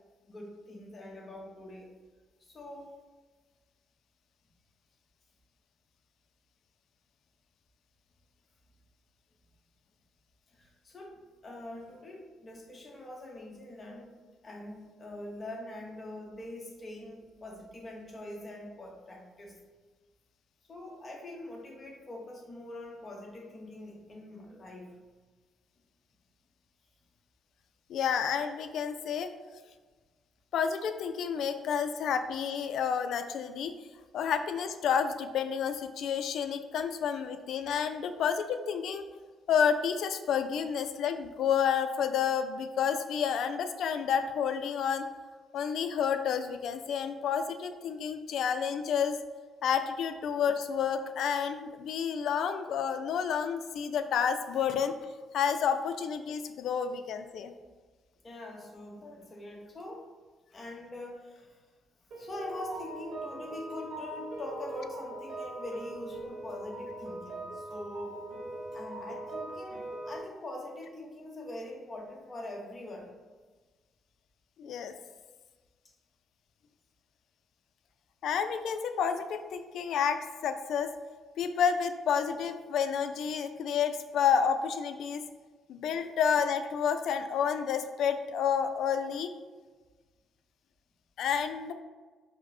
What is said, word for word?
good things and about today. So So uh, today discussion was amazing learn and uh, learn and uh, they staying positive and choice and for practice. So I feel motivate focus more on positive thinking in my life. Yeah, and we can say positive thinking makes us happy uh, naturally. Our happiness drops depending on situation. It comes from within, and positive thinking uh, teaches forgiveness. Let go uh, for the because we understand that holding on only hurt us. We can say, and positive thinking challenges attitude towards work, and we long uh, no long see the task burden as opportunities grow. We can say. Yeah, so that's weird. So and uh, so I was thinking today we could uh, talk about something uh, very useful, positive thinking. So and I thinking I think positive thinking is a very important for everyone. Yes. And we can say positive thinking acts success. People with positive energy creates uh, opportunities, build uh, networks, and earn respect uh, early. And